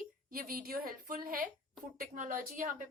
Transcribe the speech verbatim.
ये video helpful है। Food technology यहाँ पे